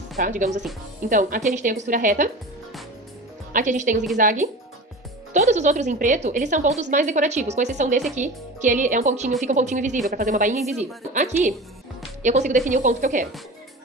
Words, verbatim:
tá? Digamos assim. Então, aqui a gente tem a costura reta. Aqui a gente tem o zigue-zague. Todos os outros em preto, eles são pontos mais decorativos, com exceção desse aqui, que ele é um pontinho, fica um pontinho invisível, pra fazer uma bainha invisível. Aqui, eu consigo definir o ponto que eu quero.